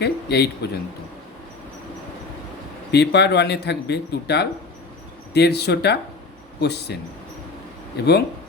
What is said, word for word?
Eight পর্যন্ত। Paper ওয়ানে থাকবে টোটাল দেড়শোটা কোশ্চেন এবং